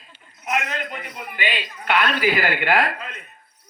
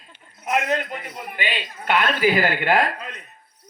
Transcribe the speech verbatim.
కాలం చేసేదానికి రా